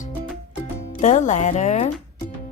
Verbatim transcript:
The letter